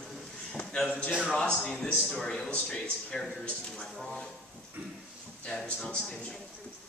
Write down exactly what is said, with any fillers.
Now, the generosity in this story illustrates a characteristic of my father. Dad was not stingy.